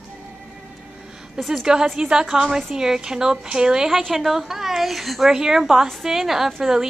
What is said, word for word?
This is Go Huskies dot com. We're seeing your Kendall Pele. Hi, Kendall. Hi. We're here in Boston uh, for the